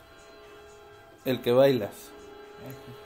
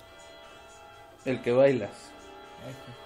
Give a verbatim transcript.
El que bailas.